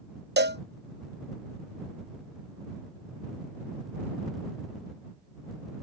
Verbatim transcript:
(no speech)